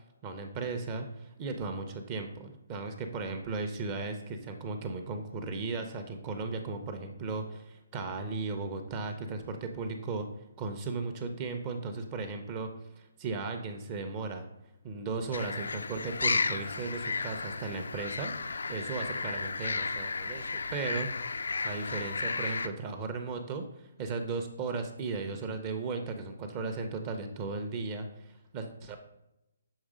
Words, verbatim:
a una empresa y ya toma mucho tiempo. Sabes que, por ejemplo, hay ciudades que están como que muy concurridas aquí en Colombia, como por ejemplo Cali o Bogotá, que el transporte público consume mucho tiempo. Entonces, por ejemplo, si a alguien se demora dos horas en transporte público irse desde su casa hasta en la empresa, eso va a ser claramente demasiado molesto. Pero a diferencia, por ejemplo, del trabajo remoto, esas dos horas ida y dos horas de vuelta, que son cuatro horas en total de todo el día, las